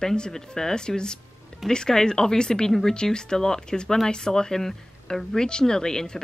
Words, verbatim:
expensive at first. He was, this guy has obviously been reduced a lot, because when I saw him originally in Forbidden